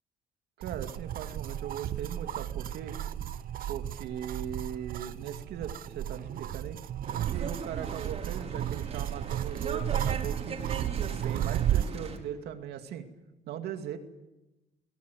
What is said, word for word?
Cara, assim, particularmente eu gostei muito, sabe por quê? Porque nesse que você tá me explicando aí, que o cara acabou preso, daquele carro matando os Não, outros, eu quero acabou que que fique acredito. bem mais precioso dele também, assim, não desejo.